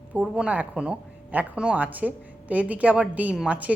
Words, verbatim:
পরবো না এখনও এখনও আছে। তো এদিকে আবার ডিম, মাছের